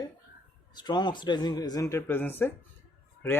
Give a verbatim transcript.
strong oxidising এজেন্টের প্রেজেন্সে